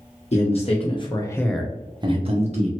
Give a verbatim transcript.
He had mistaken it for a hare and had done the deed.